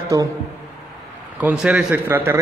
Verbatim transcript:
con seres extraterrestres.